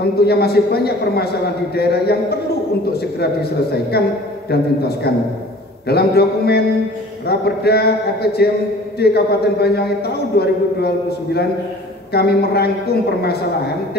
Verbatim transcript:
Tentunya masih banyak permasalahan di daerah yang perlu untuk segera diselesaikan dan dituntaskan. Dalam dokumen Raperda R P J M D Kabupaten Banyuwangi tahun dua ribu dua puluh sembilan, kami merangkum permasalahan